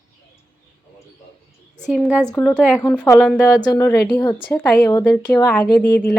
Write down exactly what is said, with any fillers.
সিম গাছগুলো তো এখন ফলন দেওয়ার জন্য রেডি হচ্ছে, তাই ওদেরকেও আগে দিয়ে দিলাম।